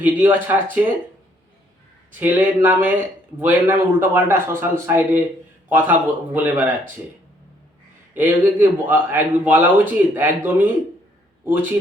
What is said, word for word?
Video ছাড়ছে, ছেলের নামে বইয়ের নামে উল্টোপাল্টা সোশ্যাল সাইটে কথা বলে বেড়াচ্ছে। এগুলো কি বলা উচিত? একদমই উচিত